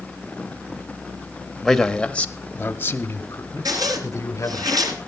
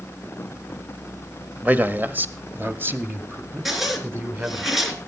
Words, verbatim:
Might I ask about seeing improvement? Whether you have